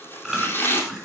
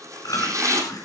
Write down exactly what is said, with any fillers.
(no speech)